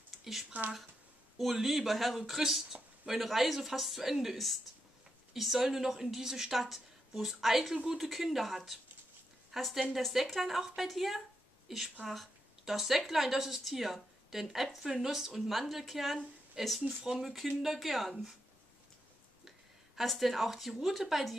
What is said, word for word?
Ich sprach: O lieber Herr Christ, meine Reise fast zu Ende ist. Ich soll nur noch in diese Stadt, wo es eitel gute Kinder hat. Hast denn das Säcklein auch bei dir? Ich sprach: Das Säcklein, das ist hier, denn Äpfel, Nuss und Mandelkern essen fromme Kinder gern. Hast denn auch die Rute bei dir?